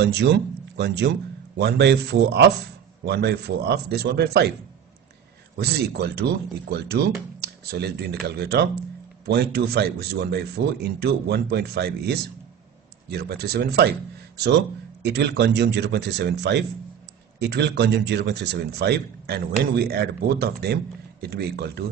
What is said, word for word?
consume consume one by four of one by four of this one by five, which is equal to equal to so let's do in the calculator zero point two five, which is one by four, into one point five is zero point three seven five. So it will consume zero point three seven five, it will consume zero point three seven five, and when we add both of them, it will be equal to